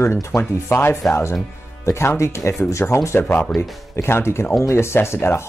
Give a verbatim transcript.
hundred twenty-five thousand dollars, the county, if it was your homestead property, the county can only assess it at